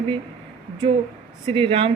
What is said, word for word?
भी जो श्री राम